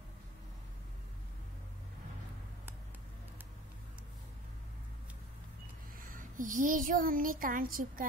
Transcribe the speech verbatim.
ये जो हमने कान चिपका